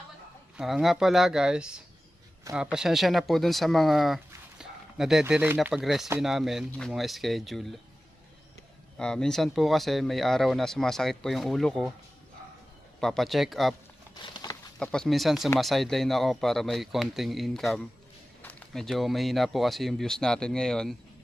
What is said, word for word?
Uh, nga pala guys, uh, pasensya na po dun sa mga nade-delay na pag-rescue namin, yung mga schedule. Uh, minsan po kasi may araw na sumasakit po yung ulo ko, papa-check up, tapos minsan sumasideline ako para may konting income. Medyo mahina po kasi yung views natin ngayon.